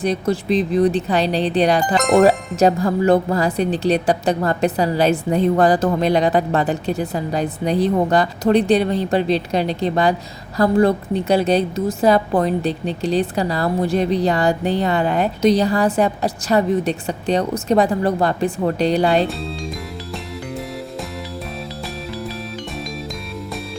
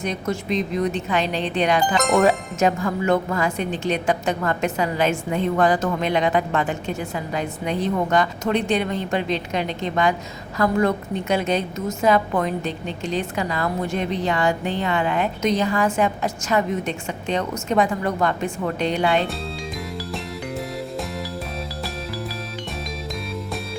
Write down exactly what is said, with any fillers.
से कुछ भी व्यू दिखाई नहीं दे रहा था। और जब हम लोग वहाँ से निकले तब तक वहाँ पे सनराइज नहीं हुआ था, तो हमें लगा था बादल के वजह सनराइज नहीं होगा। थोड़ी देर वहीं पर वेट करने के बाद हम लोग निकल गए दूसरा पॉइंट देखने के लिए। इसका नाम मुझे भी याद नहीं आ रहा है, तो यहाँ से आप अच्छा व्यू देख सकते हैं। उसके बाद हम लोग वापस होटल आए।